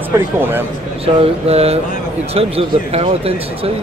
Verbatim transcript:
It's pretty cool, man. So the, in terms of the power density,